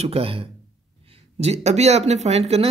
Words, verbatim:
चुका है जी। अभी आपने फाइंड करना